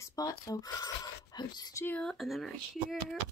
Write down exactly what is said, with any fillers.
spot. So I'll just do, and then right here